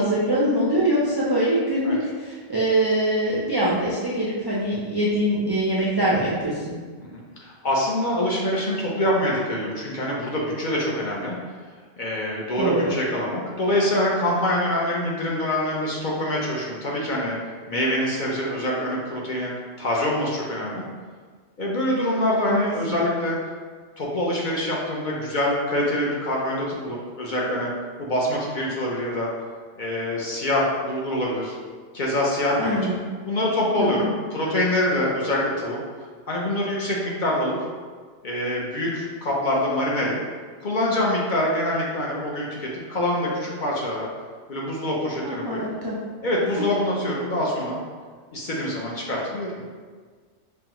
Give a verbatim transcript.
Hazırlıkların oluyor yoksa böyle günlük, eee, bir anda, işte, gelip, hani, yediğin, eee, yemekler mi yapıyorsun? Aslında alışverişimi toplu yapmaya dikkat ediyorum. Çünkü, hani, burada bütçe de çok önemli. Eee, doğru Doğru. bütçe yakalamak. Dolayısıyla, hani, kampanya dönemlerinde, indirim dönemlerinde stoklamaya çalışıyorum. Tabii ki, hani, meyvenin, sebzenin, özellikle, hani, proteinin taze olması çok önemli. E, böyle durumlarda, hani, Haklısın. özellikle toplu alışveriş yaptığımda güzel, kaliteli bir karbonhidratı bulup özellikle, hani, bu basmati pirinç olabilir ya da, eee, siyah bulgur olabilir. Keza siyah Hı pirinç. hı. Bunları toplu Hı hı. alıyorum. Proteinleri de özellikle tavuk. Hani, bunları yüksek miktarda alıp, eee, büyük kaplarda marine edip kullanacağım miktarı genellikle, hani, o gün tüketip kalanını da küçük parçalara böyle buzdolabı poşetlerine koyup Harika. evet, buzdolabına atıyorum. Daha sonra istediğim zaman çıkartıp yiyorum.